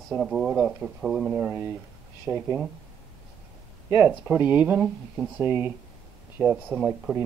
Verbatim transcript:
Centerboard after preliminary shaping. Yeah, it's pretty even. You can see you have some like pretty